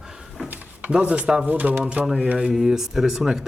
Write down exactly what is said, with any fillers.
Do zestawu dołączony jest rysunek